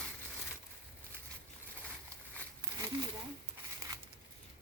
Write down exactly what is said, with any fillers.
ดีได้